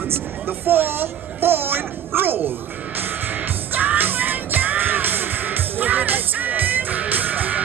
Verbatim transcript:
The four-point rule. Going down.